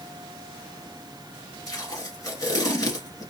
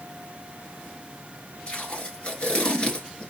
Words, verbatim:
(no speech)